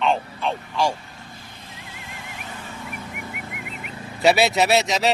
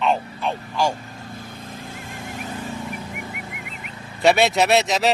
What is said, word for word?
Au, au, au. Cabe, cabe, cabe.